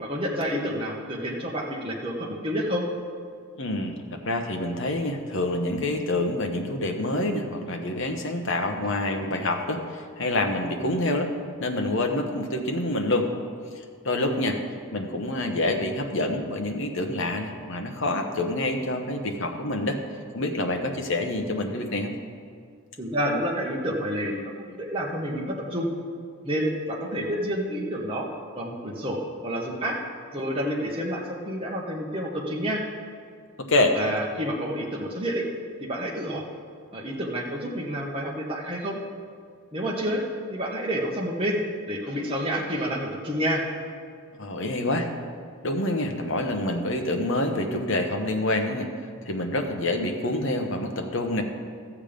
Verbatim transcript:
Bạn có nhận ra ý tưởng nào thường khiến cho bạn bị lệch hướng khỏi mục tiêu nhất không? Ừm, thật ra thì mình thấy nha, thường là những cái ý tưởng về những chủ đề mới nè, hoặc là dự án sáng tạo ngoài bài học đó, hay làm mình bị cuốn theo lắm, nên mình quên mất cái mục tiêu chính của mình luôn. Đôi lúc nha, mình cũng à, dễ bị hấp dẫn bởi những ý tưởng lạ nè, mà nó khó áp dụng ngay cho cái việc học của mình đó. Không biết là bạn có chia sẻ gì cho mình cái việc này không? Thực ra đúng là cái ý tưởng ngoài lề nó cũng dễ làm cho mình bị mất tập trung, nên bạn có thể viết riêng cái ý tưởng đó vào một quyển sổ hoặc là dùng app rồi đặt lịch để xem lại sau khi đã hoàn thành mục tiêu học tập chính nha. Ok. Và khi mà có một ý tưởng mới xuất hiện ấy, thì bạn hãy tự hỏi, ờ, ý tưởng này có giúp mình làm bài học hiện tại hay không? Nếu mà chưa ấy, thì bạn hãy để nó sang một bên để không bị sao nhãng khi mà đang phải tập trung nha. Ồ, ý hay quá. Đúng đó nha, là mỗi lần mình có ý tưởng mới về chủ đề không liên quan đó nha, thì mình rất là dễ bị cuốn theo và mất tập trung nè.